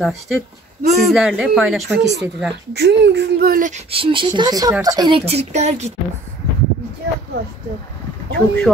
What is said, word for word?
İşte sizlerle paylaşmak istediler. Gün gün böyle şimşekler, şimşekler çarptı, çarptı, elektrikler gitti. İyice yaklaştı. Çok şu